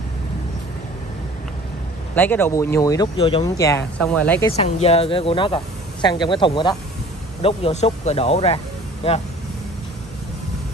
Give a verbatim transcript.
Lấy cái đồ bùi nhùi đút vô trong trà, xong rồi lấy cái xăng dơ cái của nó rồi, xăng trong cái thùng đó đó, đút vô xúc rồi đổ ra nha.